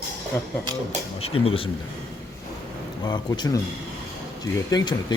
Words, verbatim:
맛있게 먹었습니다. 아, 고추는 이거 땡초네. 땡.